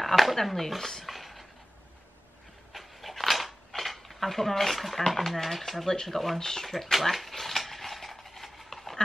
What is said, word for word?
I'll put them loose. I'll put my Roscoe pint in there because I've literally got one strip left.